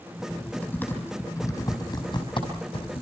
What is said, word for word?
(no speech)